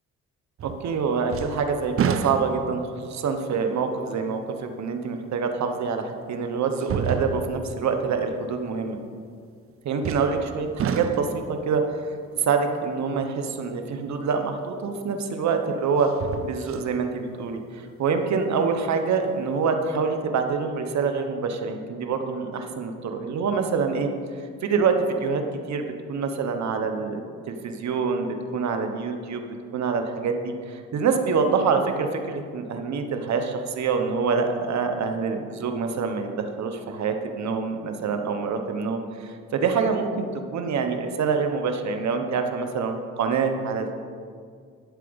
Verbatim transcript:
أوكي، هو أكيد حاجة زي كده صعبة جدًا، خصوصًا في موقف زي موقفِك، وإن أنتِ محتاجة تحافظي على حاجتين، اللي هو الذوق والأدب، وفي نفس الوقت لأ، الحدود مهمة. فيمكن أقول لِك شوية حاجات بسيطة كده تساعدِك إن هُم يحسّوا إن في حدود لأ محطوطة، وفي نفس الوقت اللي هو بالذوق زي ما أنتِ بتقولي. هو يمكن أول حاجة إن هو تحاولي تبعتي لهم رسالة غير مباشرة، يمكن دي برضه من أحسن الطرق، اللي هو مثلًا إيه، في دلوقتي فيديوهات كتير بتكون مثلًا على التلفزيون، بتكون على اليوتيوب، بتكون على الحاجات دي، الناس بيوضّحوا على فكرة فكرة إن أهمية الحياة الشخصية، وإن هو لأ، أهل الزوج مثلًا ما يتدخّلوش في حياة ابنهم مثلًا أو مرات ابنهم. فدي حاجة ممكن تكون يعني رسالة غير مباشرة، يعني لو أنتِ عارفة مثلًا قناة على